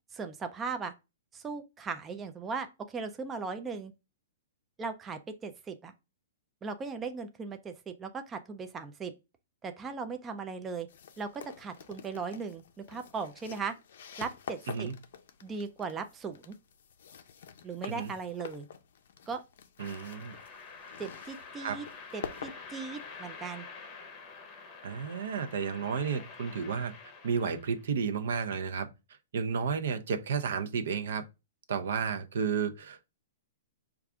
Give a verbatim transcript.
เสื่อมสภาพอะสู้ขายอย่างสมมุติว่าโอเคเราซื้อมาร้อยหนึ่งเราขายไปเจ็ดสิบอะเราก็ยังได้เงินคืนมาเจ็ดสิบแล้วก็ขาดทุนไปสามสิบแต่ถ้าเราไม่ทำอะไรเลยเราก็จะขาดทุนไปร้อยหนึ่งนึกภาพออกใช่ไหมคะรับอือฮึเจ็ดสิบดีกว่ารับศูนย์หรือไม่อือฮึได้อะไรเลยก็อืมเจ็บจี๊ครับดๆเจ็บจี๊ดๆเหมือนกันอาแต่อย่างน้อยเนี่ยคุณถือว่ามีไหวพริบที่ดีมากๆเลยนะครับอย่างน้อยเนี่ยเจ็บแค่สามสิบเองครับแต่ว่าคือ